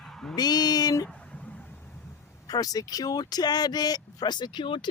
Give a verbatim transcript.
being persecuted, persecuted